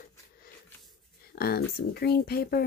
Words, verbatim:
Um, some green paper.